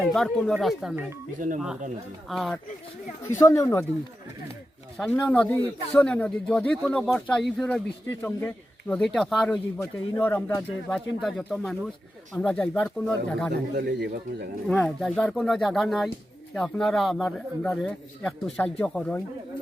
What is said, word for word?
এবার কোনো রাস্তা নাই, আর পিছনেও নদী, সামনেও নদী, পিছনে নদী। যদি কোনো বর্ষা ইফিরে বৃষ্টির সঙ্গে নদীটা পার হয়ে যাব, ইনর আমরা যে বাসিন্দা যত মানুষ আমরা যাইবার কোনো জায়গা নাই, হ্যাঁ যাইবার কোনো জায়গা নাই। আপনারা আমার আমরা একটু সাহায্য করেন।